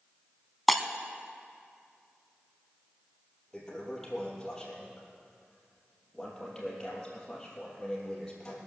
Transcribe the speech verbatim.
The Gerber toy flushing, one point two eight gallons per flush, four point eight liters per